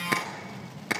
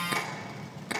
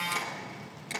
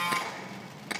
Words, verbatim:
(no speech)